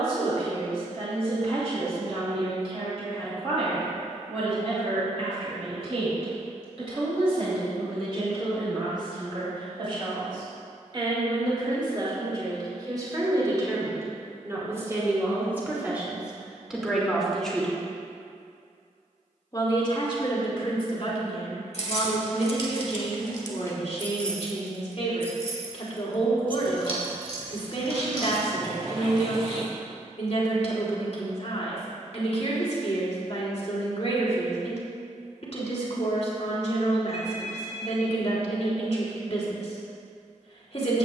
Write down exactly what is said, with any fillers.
also appears that his impetuous and domineering character had acquired, what it ever after maintained, a total ascendant over the gentle and modest temper of Charles. And when the prince left Madrid, he was firmly determined, notwithstanding all his professions, to break off the treaty. While the attachment of the prince to Buckingham, while the timidity of James exploring the shame of changing his favorites, kept the whole court in awe, the Spanish ambassador, Henry endeavored to open the king's eyes, and to cure his fears by instilling greater fears, to discourse on general masses, than to conduct any intricate business. His